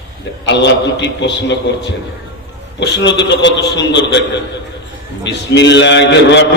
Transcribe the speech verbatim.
আল্লাহ দুটি প্রশ্ন করছেন, প্রশ্ন দুটো কত সুন্দর দেখেন। বিসমিল্লাহির